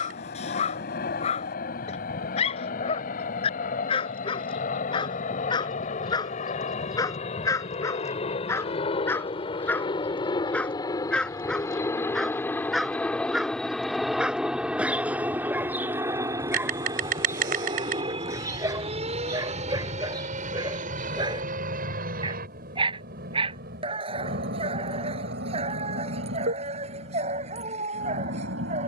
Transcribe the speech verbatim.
(no speech)